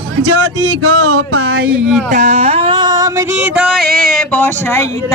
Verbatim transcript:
যদি গো পাইতাম হৃদয়ে বসাইতাম।